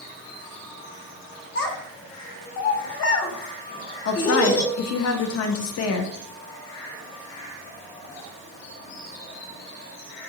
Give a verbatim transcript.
I'll try it, if you have the time to spare.